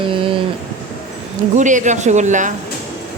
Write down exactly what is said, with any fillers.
গুড়ের রসগোল্লা,